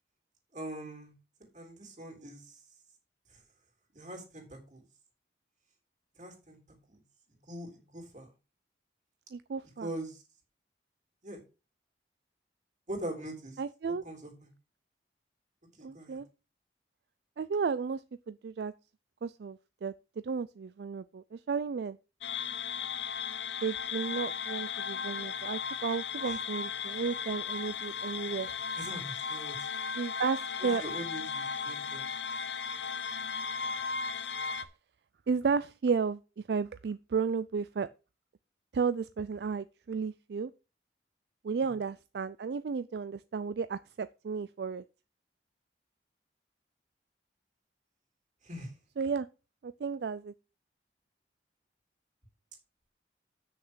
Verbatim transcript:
Um, and this one is it has tentacles. It has tentacles. It go it go far Igufa. because yeah. What I've I noticed, what feel comes up. Okay, go ahead. okay. I feel like most people do that because of that they don't want to be vulnerable, especially men. They do not want to be vulnerable. I keep I will keep on saying this thing anytime, any day, anywhere. I don't understand what Is that what's the scare audience you came from. is that fear of if I be vulnerable, if I tell this person how I truly feel, will they Mm. understand? And even if they understand, will they accept me for it? So yeah, I think that's it.